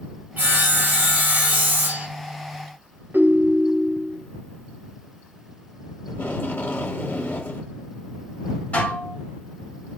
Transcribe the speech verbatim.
(no speech)